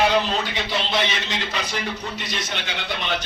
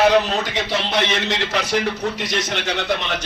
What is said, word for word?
నూటికి తొంభై ఎనిమిది పర్సెంట్ పూర్తి చేసిన ఘనత మన